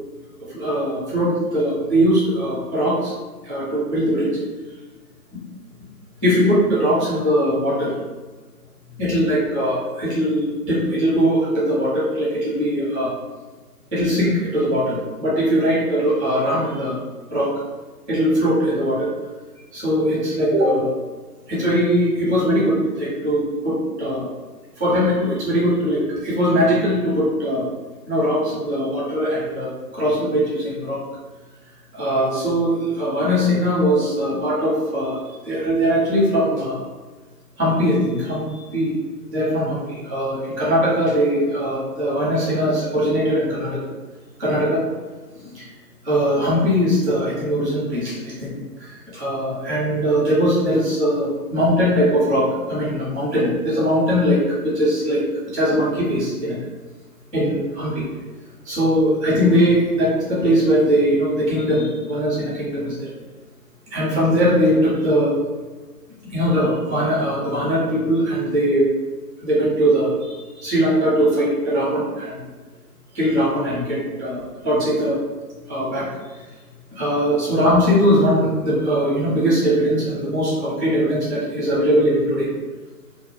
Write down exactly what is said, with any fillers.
uh, from the they used uh, rocks uh, to build the bridge. If you put the rocks in the water, it'll like uh, it'll dip, it'll go under the water, like it'll be uh, it'll sink into the water. But if you write the uh, Ram in the rock, it'll float in the water. So it's like uh, it's very it was very good like to put uh, for them it, it's very good to like it was magical to put uh, you know rocks in the water and uh, cross the bridge using rock. Uh, so uh, Vanasena was uh, part of uh, they're, they're actually from uh, Hampi, I think Hampi. They're from Hampi. Uh, in Karnataka, they uh, the Vanasenas originated in Karnataka. Karnataka. Uh, Hampi is the I think origin place. I think, uh, and uh, there was there's a mountain type of rock. I mean, a mountain. There's a mountain like which is like which has a monkey face in it in Hampi. So I think they that's the place where they you know the kingdom Vanasena kingdom is there, and from there they took the you know the Vana, uh, the Vanar people and they they went to the Sri Lanka to fight Ravan and kill Ravan and get uh, Lord Sita uh, back. Uh, so Ram Setu is one of the uh, you know biggest evidence and the most concrete evidence that is available in today.